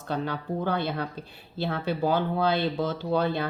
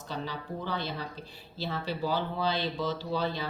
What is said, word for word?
करना पूरा यहाँ पे यहाँ पे बॉर्न हुआ, ये बर्थ हुआ, यहाँ